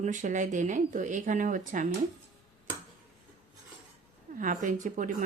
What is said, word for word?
কোনো সেলাই দেই নাই। তো এখানে হচ্ছে আমি হাফ ইঞ্চি পরিমাণ